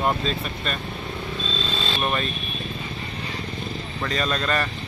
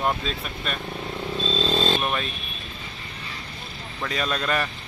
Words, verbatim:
तो आप देख सकते हैं। चलो भाई बढ़िया लग रहा है।